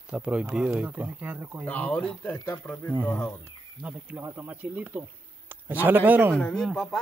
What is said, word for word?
Está prohibido. No tiene que recoger. Ahorita está prohibido. Uh-huh. No, me quiero tomar chilito. Échale, Pedro.